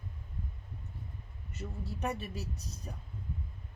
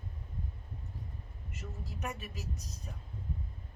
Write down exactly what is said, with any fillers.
Je vous dis pas de bêtises.